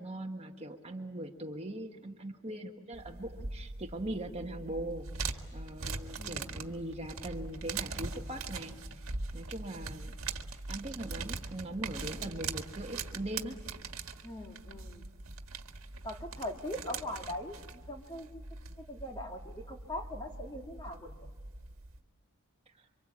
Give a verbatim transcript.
ngon mà kiểu ăn buổi tối, ăn ăn khuya nó cũng rất là ấm bụng ấy. Thì có mì gà tần Hàng Bồ, ờ, kiểu mì gà tần với hủ tiếu phúc Bắc này. Nói chung là ăn thích hợp lắm. Nó mở đến tầm mười một rưỡi đêm á. Ừ, ừ. Còn cái thời tiết ở ngoài đấy trong cái cái, cái, cái giai đoạn mà chị đi công tác thì nó sẽ như thế nào Quỳnh nhỉ?